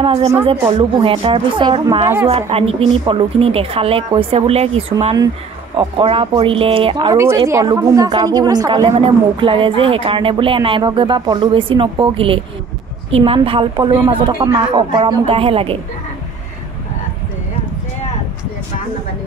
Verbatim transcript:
মাজে মাজে পলু পোহে তাৰপিছত মা যোৱাত আনি পিনি পলুখিনি দেখালে কৈছে বোলে কিছুমান অকৰা পৰিলে আৰু এই পলুবোৰ মুগাবোৰ সোনকালে মানে মুখ লাগে যে সেইকাৰণে বোলে এনাই ভাগে বা পলু বেছি নপকিলে ইমান ভাল পলুৰ মাজত আকৌ মাক অকৰা মুগাহে লাগে।